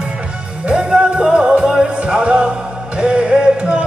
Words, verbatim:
내가 너를 사랑했던